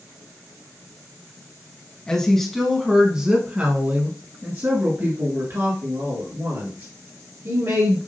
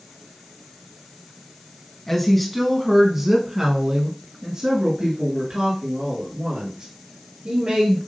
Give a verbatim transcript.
As he still heard Zip howling, and several people were talking all at once, he made